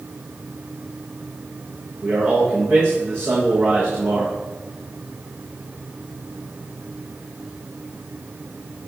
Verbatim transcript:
We are all convinced that the sun will rise tomorrow.